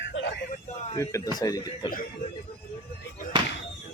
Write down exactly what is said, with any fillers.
ఇవి పెద్ద సైజు గిత్తలు.